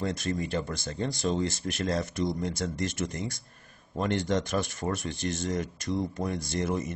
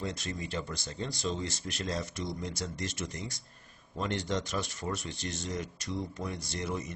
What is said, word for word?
point three meter per second. So we especially have to mention these two things. One is the thrust force, which is uh, two point zero